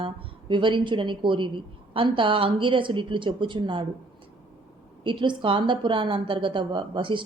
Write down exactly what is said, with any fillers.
వివరించుడని కోరిరి. అంతా అంగిరసుడిట్లు చెప్పుచున్నాడు. ఇట్లు స్కాంద పురాణ అంతర్గత వశిష్ఠ